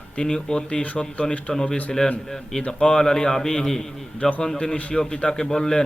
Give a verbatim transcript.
তিনি অতি সত্যনিষ্ঠ নবী ছিলেন। ইদ ক্বালা লি আবিহি, যখন তিনি স্বীয় পিতাকে বললেন,